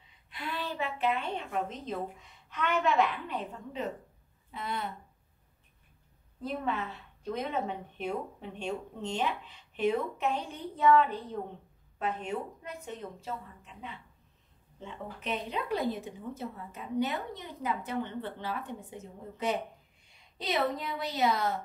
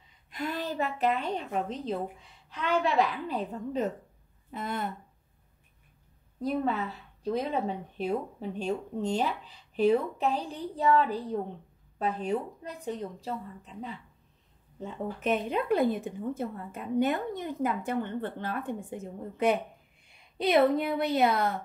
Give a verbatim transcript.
hai ba cái, hoặc là ví dụ hai ba bảng này vẫn được. À, nhưng mà chủ yếu là mình hiểu, mình hiểu nghĩa, hiểu cái lý do để dùng và hiểu nó sử dụng trong hoàn cảnh nào là ok. Rất là nhiều tình huống trong hoàn cảnh, nếu như nằm trong lĩnh vực nó thì mình sử dụng ok. Ví dụ như bây giờ